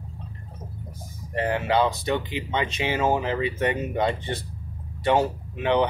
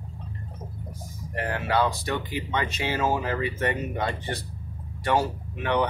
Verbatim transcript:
And I'll still keep my channel and everything. I just don't know